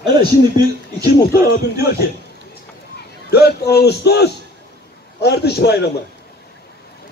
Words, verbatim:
Evet, şimdi bir iki muhtar abim diyor ki dört Ağustos Ardış Bayramı.